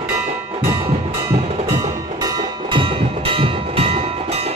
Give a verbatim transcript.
(no speech)